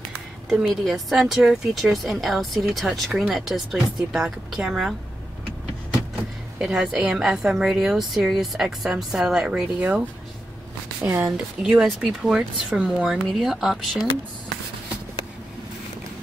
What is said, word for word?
The media center features an L C D touchscreen that displays the backup camera. It has A M F M radio, Sirius X M satellite radio, and U S B ports for more media options.